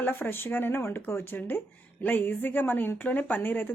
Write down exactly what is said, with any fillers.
అలా ఫ్రెష్గానే వండుకోవచ్చండి. ఇలా ఈజీగా మన ఇంట్లోనే పన్నీర్ అయితే